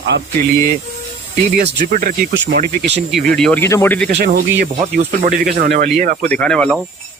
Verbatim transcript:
आपके लिए TVS Jupiter की कुछ मॉडिफिकेशन की वीडियो, और ये जो मॉडिफिकेशन होगी ये बहुत यूजफुल मॉडिफिकेशन होने वाली है, मैं आपको दिखाने वाला हूँ।